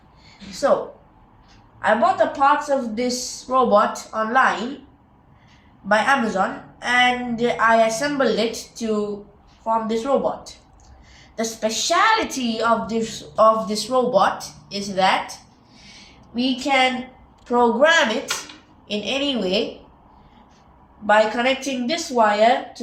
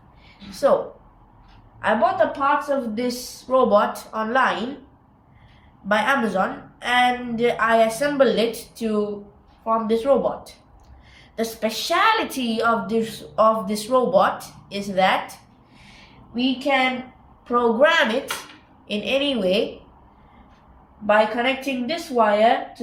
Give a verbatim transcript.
So, I bought the parts of this robot online by Amazon and I assembled it to form this robot. The speciality of this of this robot is that we can program it in any way by connecting this wire to